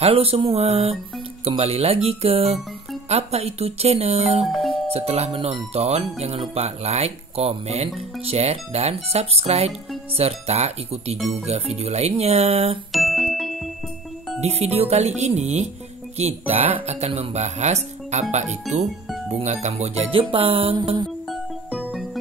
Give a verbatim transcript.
Halo semua, kembali lagi ke Apa Itu Channel. Setelah menonton, jangan lupa like, komen, share, dan subscribe, serta ikuti juga video lainnya. Di video kali ini, kita akan membahas apa itu bunga Kamboja Jepang.